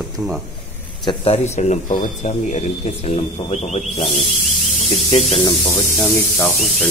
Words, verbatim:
चत्तारि शरणं प्रवक्ष्यामि, अरिन्ते शरणं प्रवक्ष्यामि, चित्ते शरणं प्रवक्ष्यामि, साहु